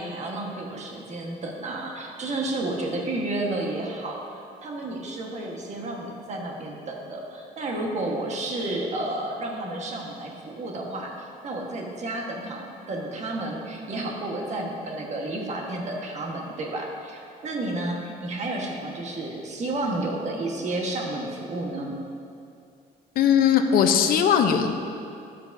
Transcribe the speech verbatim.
也还要浪费我时间等啊。就算是我觉得预约了也好，他们也是会先让你在那边等的。但如果我是呃让他们上门来服务的话，那我在家等他等他们也好过我在那个理发店等他们，对吧？那你呢？你还有什么就是希望有的一些上门服务呢？嗯，我希望有